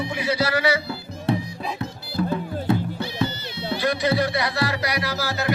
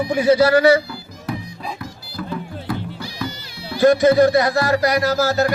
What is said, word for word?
पुलिसे जाने ने चौथे जोड़ते हजार रुपए इनाम